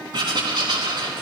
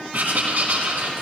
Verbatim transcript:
(no speech)